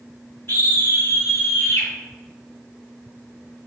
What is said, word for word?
(no speech)